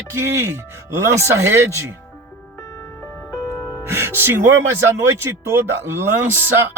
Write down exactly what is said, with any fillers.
aqui, lança rede. Senhor, mas a noite toda, lança